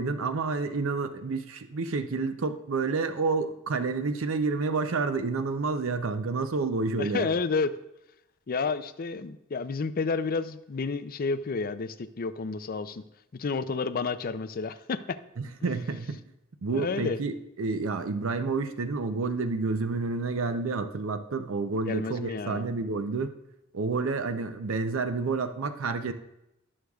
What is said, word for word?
ama hani inan bir, bir şekilde top böyle o kalenin içine girmeyi başardı. İnanılmaz ya kanka. Nasıl oldu o iş öyle ya? Evet, evet. Ya işte, ya bizim peder biraz beni şey yapıyor ya, destekliyor o konuda sağ olsun. Bütün ortaları bana açar mesela. Bu Öyle. peki e, ya İbrahimovic dedin, o gol de bir gözümün önüne geldi, hatırlattın. O gol de Gelmez çok mi ya? efsane bir goldü. O gole hani benzer bir gol atmak herkes